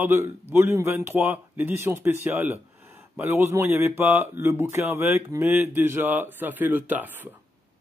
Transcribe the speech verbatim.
de volume vingt-trois, l'édition spéciale. Malheureusement, il n'y avait pas le bouquin avec, mais déjà, ça fait le taf.